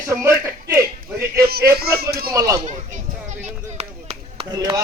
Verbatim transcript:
शंभर टक्के म्हणजे ए प्लस मध्ये तुम्हाला लागू होते. धन्यवाद.